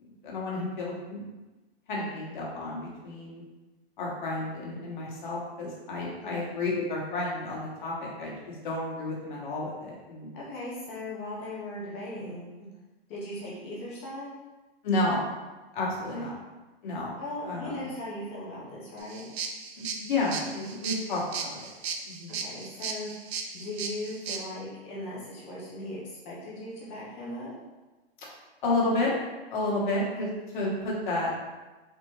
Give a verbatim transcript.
I don't want him feeling kind of ganged up on between our friend and, and myself because I, I agree with our friend on the topic. I just don't agree with him at all with it. And no, absolutely not. No. Um, yeah, we, we've talked about it. Hmm. A little bit, a little bit to, to put that